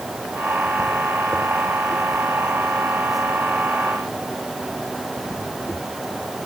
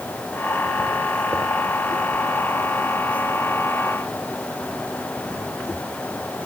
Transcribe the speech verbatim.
(no speech)